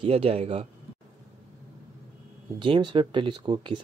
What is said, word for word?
किया जाएगा। James Webb telescope की